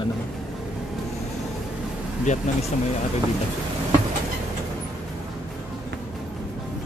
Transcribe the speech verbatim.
Ano? Vietnamese na may-ari dito.